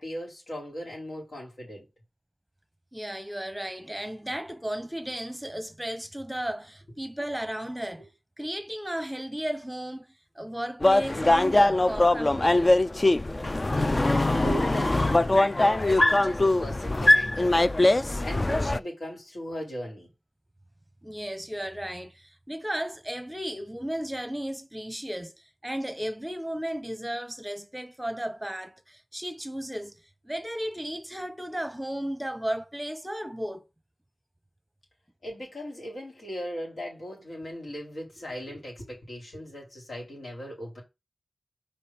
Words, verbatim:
happier, stronger, and more confident. Yeah, you are right. And that confidence uh, spreads to the people around her, creating a healthier home, a But workplace, and ganja no uh, problem and community. very cheap. But one And time you progress come changes a to person's in my mindset, place. and who she becomes through her journey. Yes, you are right. Because every woman's journey is precious, and every woman deserves respect for the path she chooses, whether it leads her to the home, the workplace, or both. It becomes even clearer that both women live with silent expectations that society never opens.